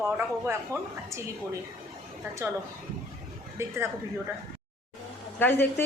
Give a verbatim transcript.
পরোটা করবো এখন আর চিলি পনির। তা চলো দেখতে থাকো ভিডিওটা। গাইস দেখতে